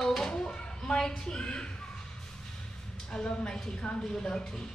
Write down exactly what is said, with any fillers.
Oh, my tea. I love my tea. Can't do without tea.